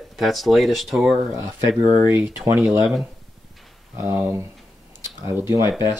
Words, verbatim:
That's the latest tour, uh, February twenty eleven. Um, I will do my best